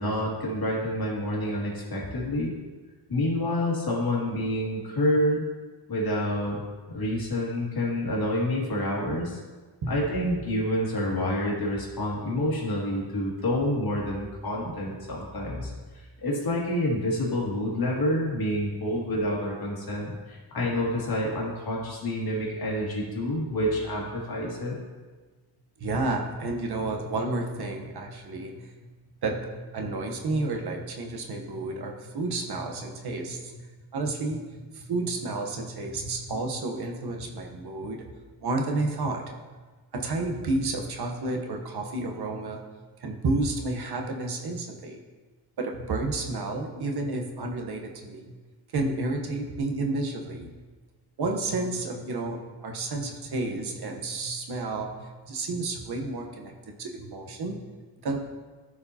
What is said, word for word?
Not can brighten my morning unexpectedly. Meanwhile, someone being curt without reason can annoy me for hours. I think humans are wired to respond emotionally to tone more than content sometimes. It's like an invisible mood lever being pulled without our consent. I notice I unconsciously mimic energy too, which amplifies it. Yeah, and you know what? One more thing actually that annoys me or like changes my mood are food smells and tastes. Honestly, food smells and tastes also influence my mood more than I thought. A tiny piece of chocolate or coffee aroma can boost my happiness instantly, but a burnt smell, even if unrelated to me, can irritate me immediately. One sense of, you know, our sense of taste and smell just seems way more connected to emotion than